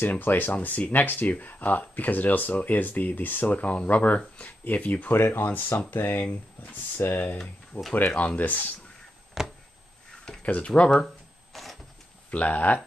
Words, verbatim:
in place on the seat next to you, uh, because it also is the, the silicone rubber. If you put it on something, let's say, we'll put it on this, because it's rubber, flat,